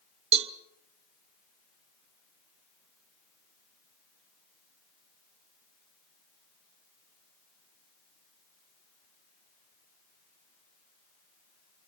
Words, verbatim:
(no speech)